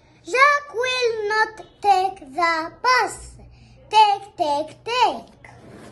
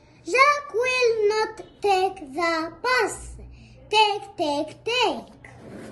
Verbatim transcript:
Jack will not take the bus. Take, take, take.